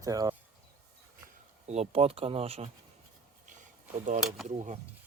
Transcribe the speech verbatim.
Це лопатка наша, подарок друга.